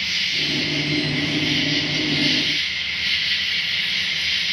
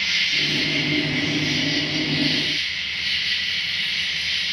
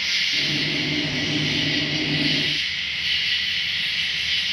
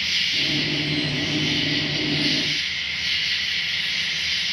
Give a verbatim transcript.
(no speech)